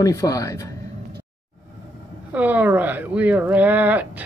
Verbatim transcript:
twenty-five. All right, we are at